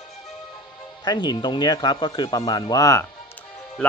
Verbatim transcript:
แท่นหินตรงนี้ครับก็คือประมาณว่า